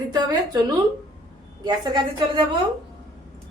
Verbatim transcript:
দিতে হবে। চলুন গ্যাসের কাছে চলে যাব।